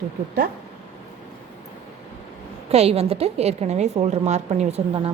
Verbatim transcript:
விட்டால் கை வந்துட்டு ஏற்கனவே ஷோல்டர் மார்க் பண்ணி வச்சுருந்தோம்.